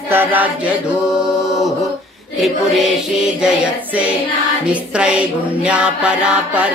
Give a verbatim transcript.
राज्यधूः त्रिपुरेशी Jayatsena निस्त्रैगुण्या परापरा